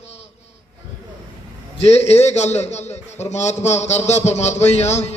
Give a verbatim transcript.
ਜੇ ਇਹ ਗੱਲ ਪਰਮਾਤਮਾ ਕਰਦਾ, ਪਰਮਾਤਮਾ ਹੀ ਆ।